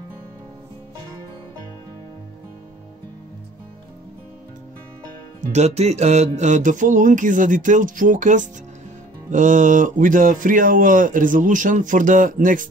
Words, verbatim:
The, uh, uh, the following is a detailed forecast uh, with a three hour resolution for the next